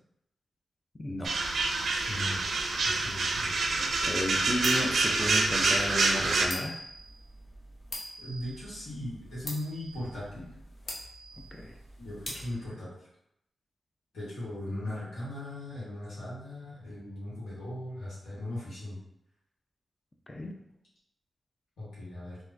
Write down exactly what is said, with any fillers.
No. ¿El tuyo se puede encontrar en una recámara? De hecho, sí. Es muy portátil. Ok. Yo creo que es muy portátil. De hecho, en una recámara, en una sala, en un comedor, hasta en una oficina. Ok. Ok, a ver.